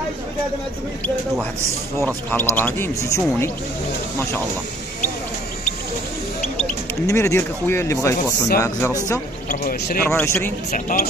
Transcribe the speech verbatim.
واحد الصوره سبحان الله العظيم زيتوني ما شاء الله. النميره ديالك اخويا اللي بغا يتواصل معاك صفر ستة أربعة وعشرين تسعطاش